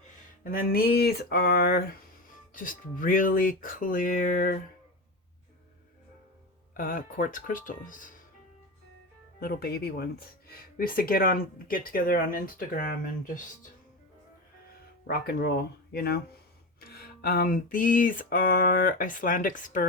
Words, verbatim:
And then these are just really clear uh, quartz crystals, little baby ones. We used to get on, get together on Instagram and just rock and roll, you know. Um, these are Icelandic spur